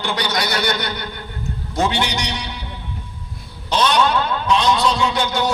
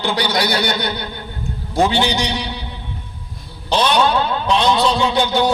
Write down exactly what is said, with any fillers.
रुपए बताई जाती है वो भी नहीं दी और पाँच सौ मीटर दूर